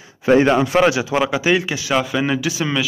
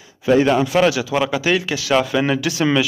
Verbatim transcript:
فإذا انفرجت ورقتي الكشاف فإن الجسم